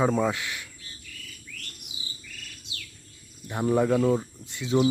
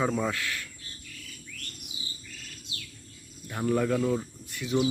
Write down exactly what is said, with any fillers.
আষাঢ় মাস ধান লাগানোর সিজন